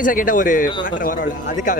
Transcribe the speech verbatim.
ஜாக்கெட்டா ஒரு வரல அதுக்காக